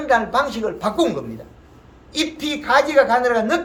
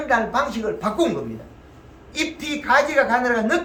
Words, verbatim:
방식을 바꾼 겁니다. 잎이 가지가 가느라 늦